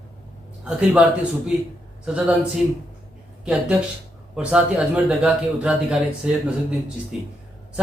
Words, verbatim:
अखिल भारतीय सूफी सज्जादान सिंह के अध्यक्ष और साथ ही अजमेर दरगाह के उत्तराधिकारी सैयद नसरुद्दीन चिश्ती।